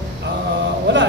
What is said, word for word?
Uh, wala.